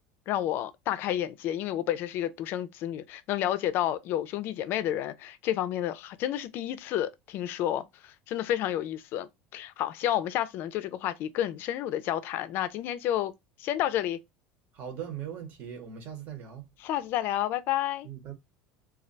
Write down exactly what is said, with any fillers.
让我大开眼界，因为我本身是一个独生子女，能了解到有兄弟姐妹的人这方面的，还真的是第一次听说，真的非常有意思。好，希望我们下次能就这个话题更深入的交谈。那今天就先到这里，好的，没问题，我们下次再聊。下次再聊，拜拜。嗯，拜